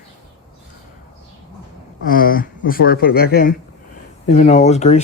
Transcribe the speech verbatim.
uh, before I put it back in, even though it was greasy.